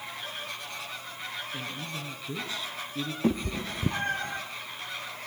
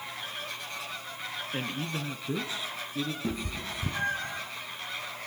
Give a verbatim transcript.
And even at this, it is